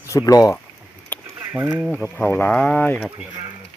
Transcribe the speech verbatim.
สุดหล่อโอ้กับเข่าร้ายครับ